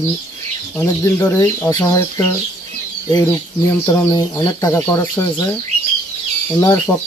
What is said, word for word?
অনেকদিন ধরেই অসহায়ত্ব এই রোগ নিয়ন্ত্রণে অনেক টাকা খরচ হয়েছে। ওনার